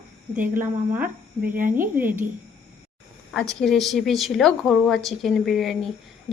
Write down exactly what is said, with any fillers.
দেখলাম আমার বিরিয়ানি রেডি। আজকে রেসিপি ছিল ঘরোয়া চিকেন বিরিয়ানি।